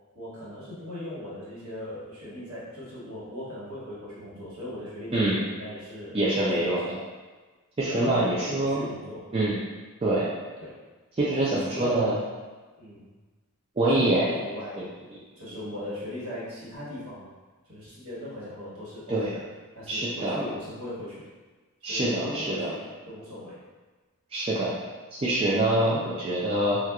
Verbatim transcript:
我可能是不会用我的这些呃学历在，就是我我可能不会回国去工作，所以我的学历在这边应该也是也是没用的。其实呢，你不去说，工作。嗯，对，对，其实怎么说呢，嗯，我也，以外，你你就是我的学历在其他地方，就是世界任何角落都是 OK 的，对，但是回去是的，我是不会回去的，所以是的，我工作是的，去都无所谓。是的。其实呢，我觉得